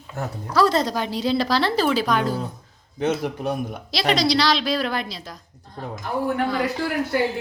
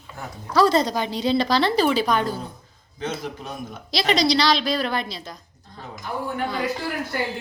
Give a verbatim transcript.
ಹೌದಾದ ಪಾಡ್ನಿ ರೆಂಡ ಪನಂದೆ ಊಡೆ ಪಾಡುನು ಎಕಡೊಂಜಿ ನಾಲ್ ಬೇವ್ರ ಪಾಡ್ನಿ ಅದ